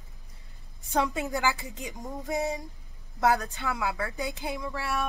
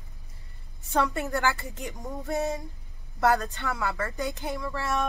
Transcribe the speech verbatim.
something that I could get moving by the time my birthday came around.